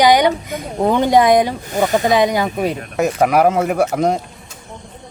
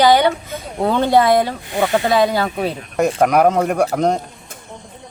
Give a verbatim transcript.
ആയാലും ഊണിലായാലും ഉറക്കത്തിലായാലും ഞങ്ങൾക്ക് വരും. കണ്ണാറ മുതൽ അന്ന്